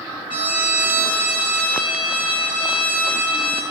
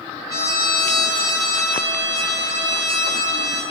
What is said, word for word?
(no speech)